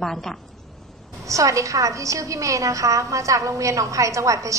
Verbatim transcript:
บ้านค่ะสวัสดีค่ะพี่ชื่อพี่เมย์นะคะมาจากโรงเรียนหนองไผ่จังหวัดเพชร